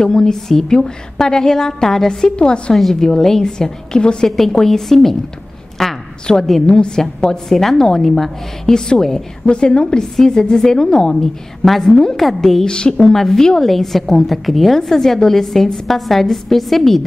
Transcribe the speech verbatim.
do município para relatar as situações de violência que você tem conhecimento. Ah, sua denúncia pode ser anônima, isso é, você não precisa dizer o nome, mas nunca deixe uma violência contra crianças e adolescentes passar despercebida.